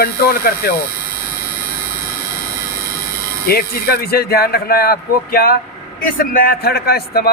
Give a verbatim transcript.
Control करते हो। एक चीज़ का विशेष ध्यान रखना है आपको, क्या इस मेथड का इस्तेमाल